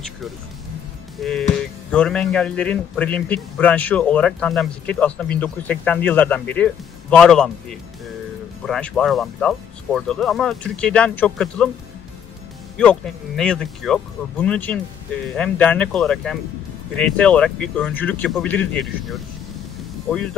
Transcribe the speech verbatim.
çıkıyoruz. Ee, görme engellilerin paralimpik branşı olarak tandem bisiklet aslında bin dokuz yüz seksenli yıllardan beri var olan bir e, branş, var olan bir dal, spor dalı. Ama Türkiye'den çok katılım yok, ne, ne yazık ki yok. Bunun için e, hem dernek olarak hem bireysel olarak bir öncülük yapabiliriz diye düşünüyoruz. O yüzden